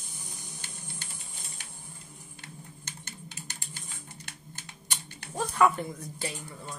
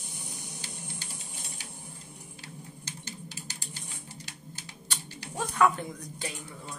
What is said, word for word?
What's happening with this game at the moment?